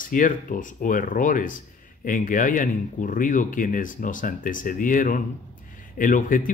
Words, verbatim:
aciertos o errores en que hayan incurrido quienes nos antecedieron, el objetivo